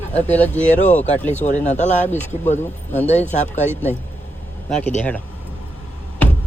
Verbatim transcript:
પેલા zero કાટલી sorry નતા લાયા બિસ્કિટ બધું અંદર સાફ કરી જ નહીં નાખી દે હેડા